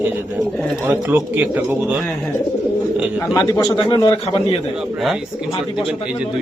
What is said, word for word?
এই যে দেন অনেক লক্ষ্মী একটা কবুতর। হ্যাঁ হ্যাঁ, আর মাটি বসা থাকলে ওরা খাবার নিয়ে দেয়। হ্যাঁ, স্ক্রিনশট দিবেন। এই যে